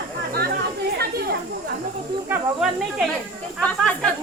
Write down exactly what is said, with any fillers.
भगवान नहीं चाहिए।